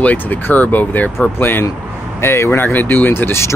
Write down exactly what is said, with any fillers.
way to the curb over there per plan A. We're not going to do into the street.